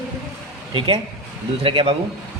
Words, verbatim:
ठीक है। दूसरा क्या बाबू?